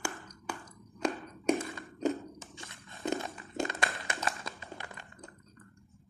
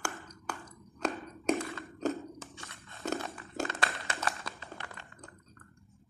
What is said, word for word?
(no speech)